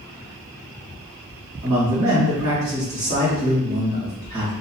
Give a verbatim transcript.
Among the men, the practice is decidedly one of pattern.